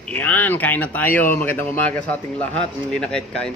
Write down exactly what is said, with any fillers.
Yan, kain na tayo. Magandang umaga sa ating lahat. Hindi na kahit kain